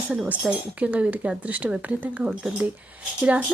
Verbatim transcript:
అసలు వస్తాయి. ముఖ్యంగా వీరికి అదృష్టం విపరీతంగా ఉంటుంది. ఈ రాశిలో